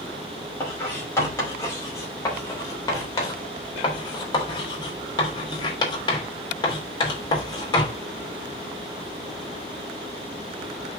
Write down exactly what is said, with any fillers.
(no speech)